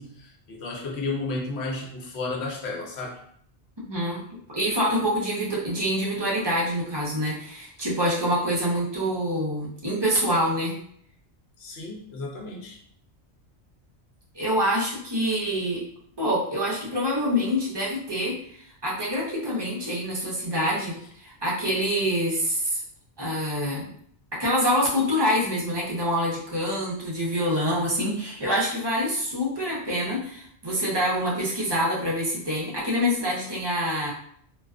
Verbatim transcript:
Então acho que eu queria um momento mais, tipo, fora das telas, sabe? Uhum. E falta um pouco de individu- de individualidade no caso, né? Tipo, acho que é uma coisa muito impessoal, né? Sim, exatamente. Eu acho que, pô, eu acho que provavelmente deve ter, até gratuitamente aí na sua cidade, aqueles, ah, aquelas aulas culturais mesmo, né? Que dão aula de canto, de violão, assim. Eu acho que vale super a pena você dar uma pesquisada para ver se tem. Aqui na minha cidade tem a